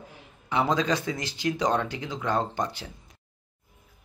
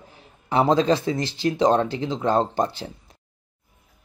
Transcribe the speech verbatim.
আমাদের কাছ থেকে নিশ্চিন্তে ওয়ারেন্টি কিন্তু গ্রাহক পাচ্ছেন।